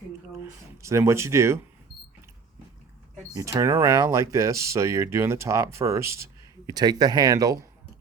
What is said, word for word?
So then what you do, you turn it around like this, so you're doing the top first. You take the handle